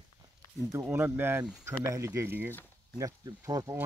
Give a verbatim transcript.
İndi ona mən köməklik eləyim. Torpa